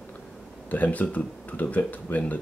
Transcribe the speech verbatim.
the hamster to, to the vet when the